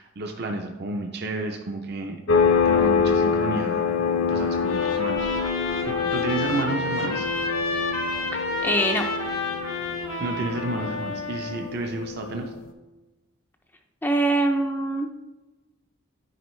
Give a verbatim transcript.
los planes son como muy chéveres, como que tenemos mucha sincronía, tú sabes, con tus hermanos. ¿Tú, ¿Tú tienes hermanos o hermanas? Eh, no. ¿No tienes hermanos o hermanas? ¿Y si te hubiese gustado tener? Eh,